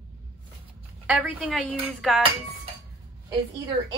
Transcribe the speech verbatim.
Everything I use, guys, is either